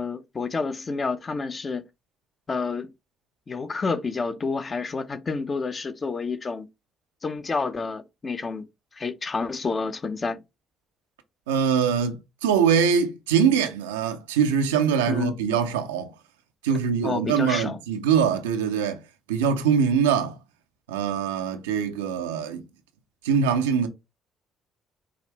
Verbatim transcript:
呃佛教的寺庙，他们是呃游客比较多，还是说它更多的是作为一种宗教的那种陪场所存在？呃，作为景点呢，其实相对来说嗯，比较少，就是哦，比有那么较少。几个，对对对，比较出名的，呃，这个经常性的。